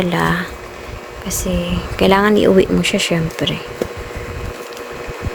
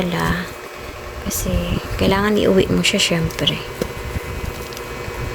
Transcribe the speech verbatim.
Kasi kailangan iuwi mo siya syempre.